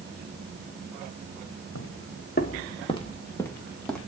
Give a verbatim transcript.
(no speech)